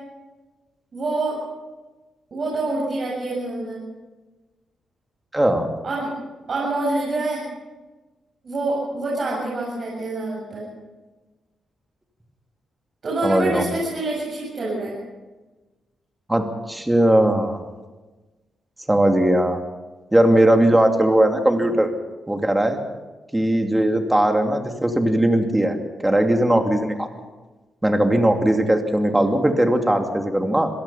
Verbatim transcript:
वो वो तो उड़ती रहती है इधर उधर। हाँ। और और मोजे जो है वो वो चांद के पास रहते हैं ज्यादातर। तो दोनों समझ में रहा हूँ। डिस्टेंस रिलेशनशिप चल रहा है। अच्छा, समझ गया। यार मेरा भी जो आजकल वो है ना कंप्यूटर, वो कह रहा है कि जो ये जो तार है ना जिससे उसे बिजली मिलती है, कह रहा है कि इसे नौकरी से निकाल। मैंने कहा भाई नौकरी से कैसे क्यों निकाल दूं, फिर तेरे को चार्ज कैसे करूंगा।